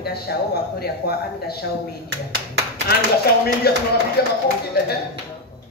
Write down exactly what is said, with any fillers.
Gashao wa Korea kwa Angashao Media. Angashao Media tunawapigia makofi.